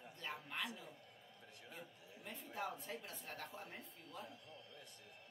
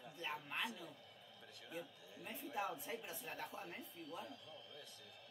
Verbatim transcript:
La mano. Impresionante. Memphis estaba outside, pero se la atajó a Memphis igual.